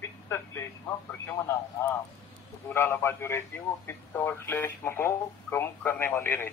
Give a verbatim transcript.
पित्त श्लेष्म प्रशमनानाम, तो बुरा लबा जो रहती है वो पित्त और श्लेष्म को कम करने वाली रहती है।